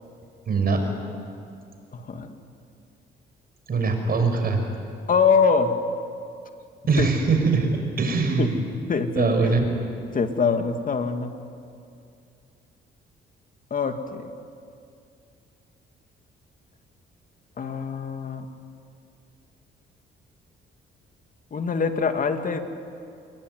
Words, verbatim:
لا. Una esponja. ¡Oh! Sí, sí, Está buena. sí, está bueno, está bueno. Ok. Ah, una letra alta y